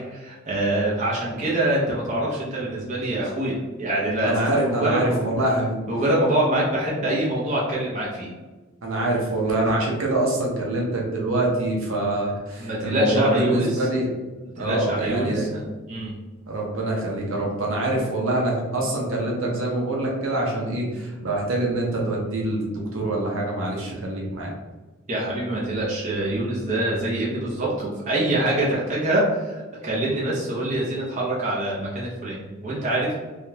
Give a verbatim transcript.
آآ فعشان كده أنت ما تعرفش أنت بالنسبة لي أخويا، يعني اللي أنا أساسًا عا أنا بمجرد عارف والله. بمجرد ما باقعد معاك باحب أي موضوع أتكلم معاك فيه. أنا عارف والله، أنا عشان كده أصلًا كلمتك دلوقتي، ما تقلقش فالموضوع على بالنسبة يونس، لي ما تقلقش آه، على يعني يونس. إمم. ربنا يخلّيك يا رب. أنا عارف والله، أنا ك أصلًا كلّمتك زي ما باقول لك كده عشان إيه، لو احتاج إن أنت تودّيه للدكتور والّا حاجة معلش خلّيك معايا. يا حبيبي ما تقلقش، يونس ده زي ابني بالضبط، وفي أي حاجة تحتاجها كلمني بس قُل لي يا زين اتحرك على المكان الفلاني، وأنت عارف